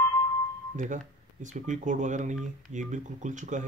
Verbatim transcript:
देखा, इस पे कोई कोड वगैरह नहीं है, ये बिल्कुल खुल चुका है।